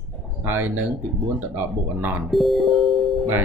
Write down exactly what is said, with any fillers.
hai nâng bị buôn từ đó bộ non